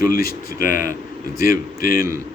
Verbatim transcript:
চল্লিশটা Jeff ten